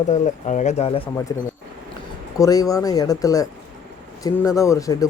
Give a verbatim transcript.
அழகாக ஜாலியாக சமாளிச்சிருந்தேன். குறைவான இடத்துல சின்னதாக ஒரு ஷெட்டு